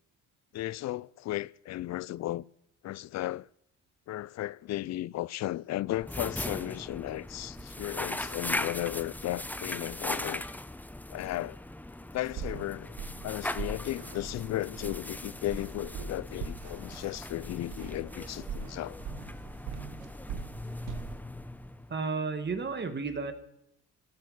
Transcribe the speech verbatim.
They're so quick and versatile, versatile, perfect daily option. And breakfast sandwich and eggs, your eggs and whatever that payment order I have. Lifesaver, honestly, I think the secret to making daily food without daily food is just creativity and mixing things up. Uh, you know, I realized